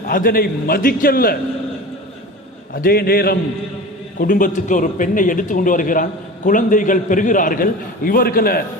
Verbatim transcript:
அதனை மதிக்கல்ல. அதே நேரம் குடும்பத்துக்கு ஒரு பெண்ணை எடுத்து கொண்டு வருகிறான், குழந்தைகள் பெறுகிறார்கள். இவர்களை